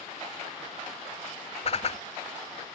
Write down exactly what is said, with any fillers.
(no speech)